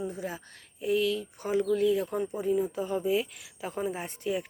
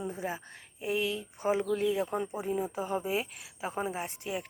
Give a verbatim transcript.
বন্ধুরা এই ফলগুলি যখন পরিণত হবে তখন গাছটি এক